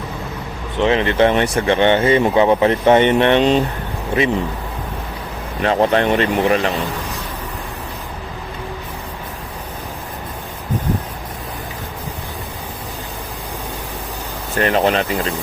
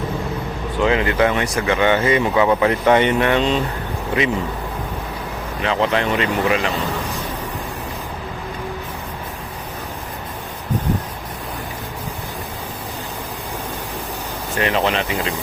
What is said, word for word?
So ayun, nandito tayo ngayon sa garahe. Magpapapalit tayo ng rim. Nakakuha tayong rim, mura lang. Kasi nakuha nating rim.